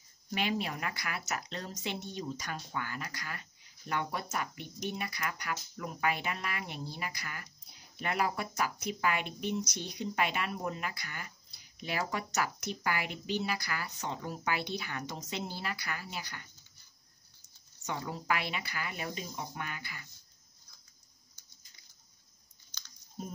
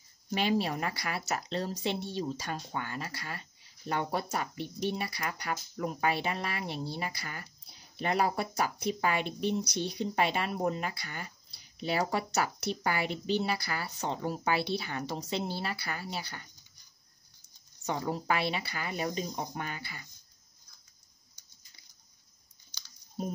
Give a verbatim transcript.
แม่เหมียวนะคะจะเริ่มเส้นที่อยู่ทางขวานะคะเราก็จับริบบิ้นนะคะพับลงไปด้านล่างอย่างนี้นะคะแล้วเราก็จับที่ปลายริบบิ้นชี้ขึ้นไปด้านบนนะคะแล้วก็จับที่ปลายริบบิ้นนะคะสอดลงไปที่ฐานตรงเส้นนี้นะคะเนี่ยค่ะสอดลงไปนะคะแล้วดึงออกมาค่ะ